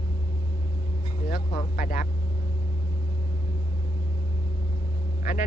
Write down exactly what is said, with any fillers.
เหลือของประดับอันนั้น